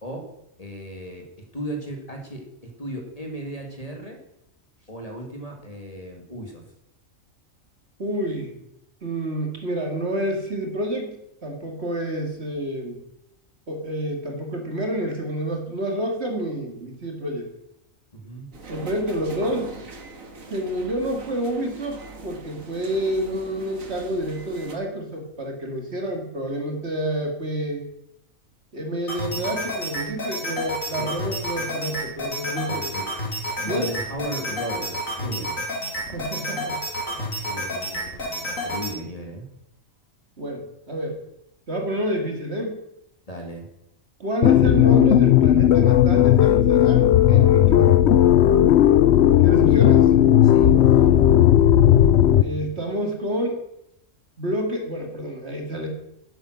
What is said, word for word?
o eh, estudio, H, H, estudio M D H R o la última, eh, Ubisoft. Uy, mmm, mira, no es C D Projekt, tampoco es eh, o, eh, tampoco el primero ni el segundo, no es, no es Rockstar ni, ni C D Projekt. Uh-huh. Enfrente los dos, según yo no fue Ubisoft porque fue un encargo directo de Microsoft para que lo hicieran, probablemente fue M D H R, como dijiste, pero la verdad no fue para nosotros. Bueno, a ver, te voy a poner uno difícil, ¿eh? Dale. ¿Cuál es el nombre del planeta natal de Samus Aran en Nitro? ¿Quieres opciones? Sí. Y estamos con bloque, bueno, perdón, ahí sale.